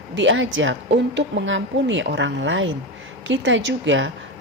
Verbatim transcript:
diajak untuk mengampuni orang lain, kita juga